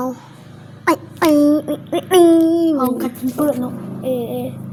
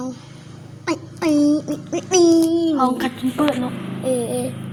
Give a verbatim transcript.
ไอ้ไอ้ไอ้ห้องกัดจนเปิดเนาะเออ